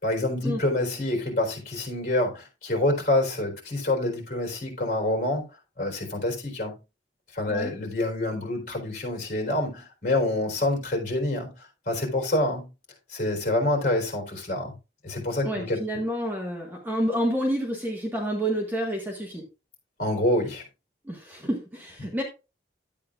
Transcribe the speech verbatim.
Par exemple, Mmh. Diplomatie, écrit par C Kissinger, qui retrace, heu, toute l'histoire de la diplomatie comme un roman, heu, c'est fantastique, hein. Enfin, la Ouais. le il y a eu un boulot de traduction aussi énorme, mais on sent le trait de génie, hein. Enfin, c'est pour ça, hein. C'est c'est vraiment intéressant tout cela, hein, et c'est pour ça que ça me Ouais, captive. finalement, heu, un un bon livre, c'est écrit par un bon auteur et ça suffit. En gros, oui. Mais